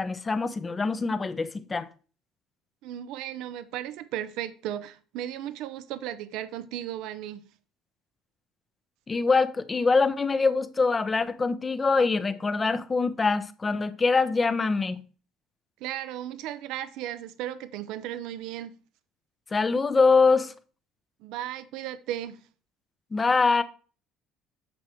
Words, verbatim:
Organizamos y nos damos una vueltecita. Mm, Bueno, me parece perfecto. Me dio mucho gusto platicar contigo, Vani. Igual, igual a mí me dio gusto hablar contigo y recordar juntas. Cuando quieras, llámame. Claro, muchas gracias. Espero que te encuentres muy bien. Saludos. Bye, cuídate. Bye.